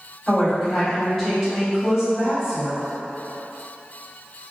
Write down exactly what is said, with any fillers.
However, can I undertake to make clothes of that sort?